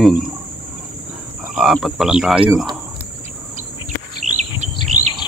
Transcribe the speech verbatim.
Apat pa lang tayo.